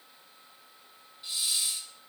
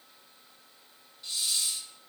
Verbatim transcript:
(no speech)